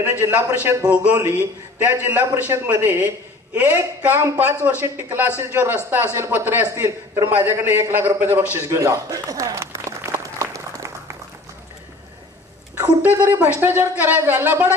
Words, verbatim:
जिल्हा परिषद भोगवली, त्या जिल्हा परिषद मध्ये एक काम पाच वर्ष टिकला असेल, जो रस्ता असेल, पत्रे असतील, तर माझ्याकडे एक लाख रुपयाचं बक्षीस घेऊन जा. कुठेतरी भ्रष्टाचार करायचा, लबाड